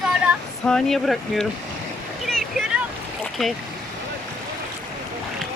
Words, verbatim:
Sonra. Saniye bırakmıyorum. Yine yapıyorum. Okey.